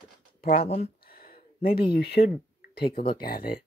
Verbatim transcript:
problem, maybe you should take a look at it.